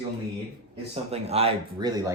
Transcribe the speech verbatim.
you'll need is something I really like.